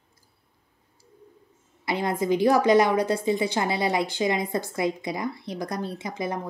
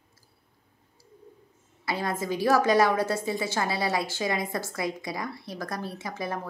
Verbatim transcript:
आणि माझे व्हिडिओ आपल्याला आवडत असतील तर चॅनलला लाईक शेअर आणि सबस्क्राईब करा। हे बघा मी इथे आपल्याला